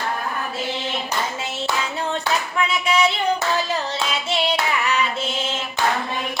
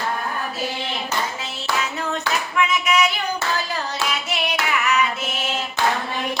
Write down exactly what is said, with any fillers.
રાધે કનૈયાનું સપણ કર્યું બોલો રાધે રાધે કનૈયા